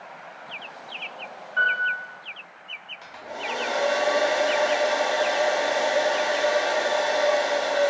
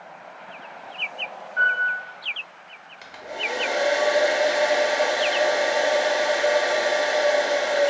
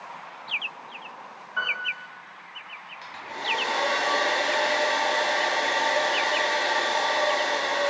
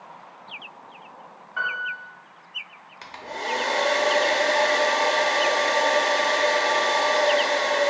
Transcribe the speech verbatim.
(no speech)